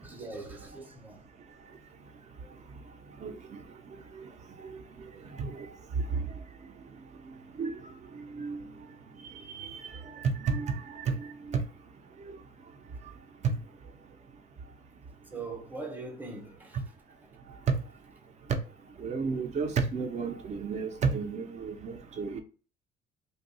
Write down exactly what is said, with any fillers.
Yeah, it is too small. Okay. So, what do you think? Well, we'll just move on to the next thing. We will move to